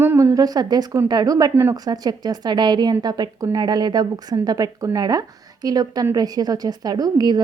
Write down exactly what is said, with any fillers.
ముందు రోజు సర్దేసుకుంటాడు. బట్ నేను ఒకసారి చెక్ చేస్తాను డైరీ అంతా పెట్టుకున్నాడా లేదా బుక్స్ అంతా పెట్టుకున్నాడా. ఈలోపు తను బ్రష్ చేసి వచ్చేస్తాడు. గీజర్